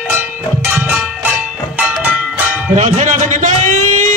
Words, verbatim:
Radhe Radhe Nitai.